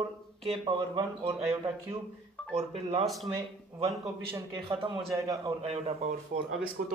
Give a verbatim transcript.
के power one और iota cube, और फिर लास्ट में वन कोफिशिएंट के ख़त्म हो जाएगा और आयोटा पावर फोर। अब इसको